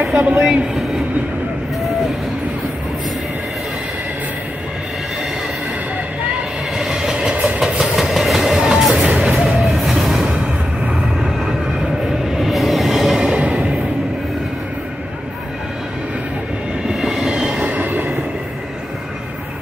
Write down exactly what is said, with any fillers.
I believe.